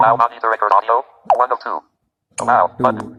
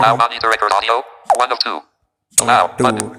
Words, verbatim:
Now monitor record audio. One of two. Allow button.